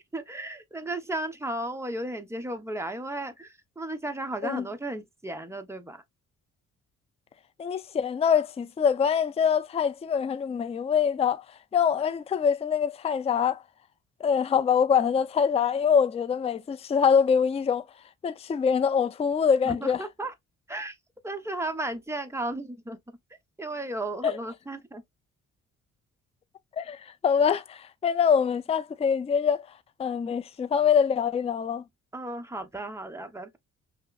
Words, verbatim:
那个香肠我有点接受不了，因为他们的香肠好像很多是很咸的，对吧？那个咸倒是其次的，关键这道菜基本上就没味道，让我而且特别是那个菜啥，呃，好吧，我管它叫菜啥，因为我觉得每次吃它都给我一种在吃别人的呕吐物的感觉。但是还蛮健康的，因为有很多菜。好吧，哎，那我们下次可以接着嗯美食方面的聊一聊喽。嗯，好的好的，拜拜。